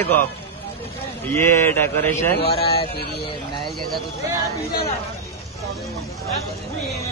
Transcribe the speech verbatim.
देखो आप ये डेकोरेशन हो रहा है, फिर ये महल जैसा कुछ बना रहे हैं।